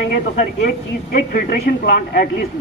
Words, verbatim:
तो सर एक चीज, एक फिल्ट्रेशन प्लांट एटलीस्ट